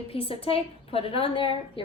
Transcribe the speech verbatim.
piece of tape, put it on there. Your